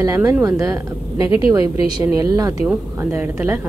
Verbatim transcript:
lemon வந்து negative vibration எல்லாத்தையும் அந்த இடத்துல